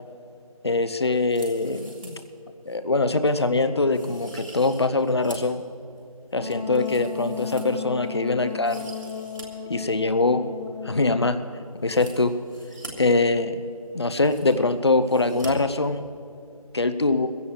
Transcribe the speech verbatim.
ese, bueno, ese pensamiento de como que todo pasa por una razón. O sea, siento de que de pronto esa persona que iba en el carro y se llevó a mi mamá, dices tú, eh, no sé, de pronto por alguna razón que él tuvo,